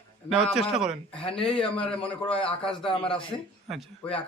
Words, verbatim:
নেওয়ার চেষ্টা করেন? হ্যাঁ নেই, আমার মনে করো আকাশ দা আমার আছে, ওই